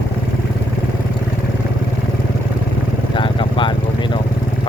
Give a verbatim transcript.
ทางกลับบ้านผมพี่น้อง